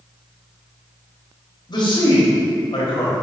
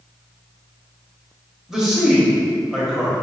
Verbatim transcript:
"The sea!" I cried.